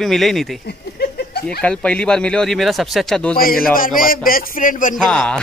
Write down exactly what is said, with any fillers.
मिले ही नहीं थे, ये कल पहली बार मिले और ये मेरा सबसे अच्छा दोस्त बन गया, बेस्ट फ्रेंड बन गया। हाँ।